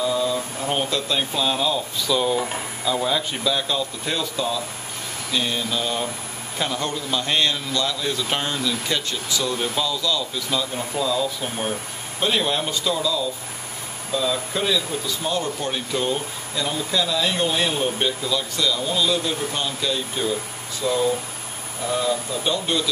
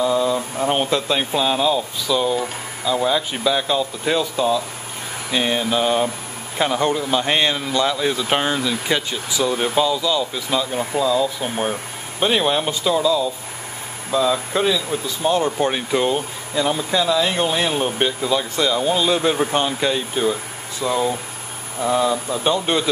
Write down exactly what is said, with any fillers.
Uh, I don't want that thing flying off, so I will actually back off the tailstock and uh, kind of hold it in my hand lightly as it turns and catch it so that if it falls off, it's not going to fly off somewhere. But anyway, I'm going to start off by cutting it with the smaller parting tool, and I'm going to kind of angle in a little bit because, like I said, I want a little bit of a concave to it. So uh, I don't do it